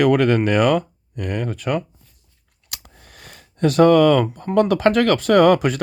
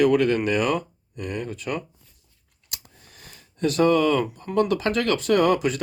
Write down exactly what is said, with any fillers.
오래됐네요. 예, 그렇죠. 그래서 한 번도 판 적이 없어요. 보시다